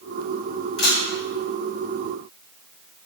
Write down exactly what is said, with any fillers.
(no speech)